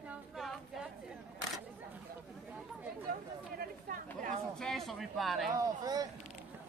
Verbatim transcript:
No, no, grazie. Cosa è successo, mi pare? No,